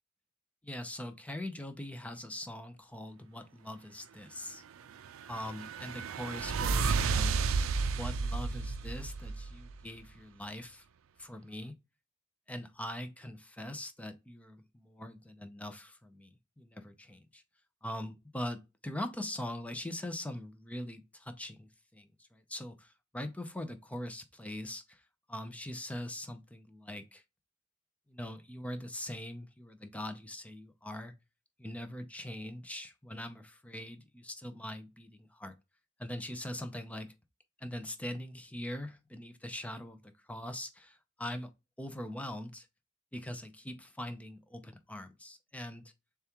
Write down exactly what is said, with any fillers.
Yeah, so Carrie Joby has a song called "What Love Is This?" Um, and the chorus goes, you know, "What love is this that you gave your life for me? And I confess that you're more than enough for me. You never change." Um, but throughout the song, like she says some really touching things, right? So right before the chorus plays, um, she says something like, you know, "You are the same, you are the God you say you are. You never change. When I'm afraid, you still my beating heart." And then she says something like, "And then standing here beneath the shadow of the cross, I'm overwhelmed because I keep finding open arms." And